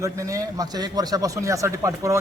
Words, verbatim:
संघटनेने मागच्या एक वर्षापासून यासाठी पाठपुरावा